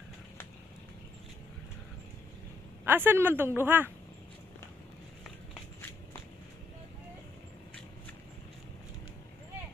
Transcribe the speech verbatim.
Asan man tong duha?